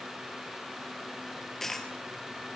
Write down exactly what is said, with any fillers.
(no speech)